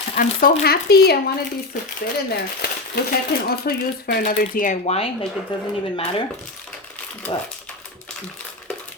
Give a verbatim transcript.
I'm so happy. I wanted these to fit in there, which I can also use for another D I Y. Like, it doesn't even matter. But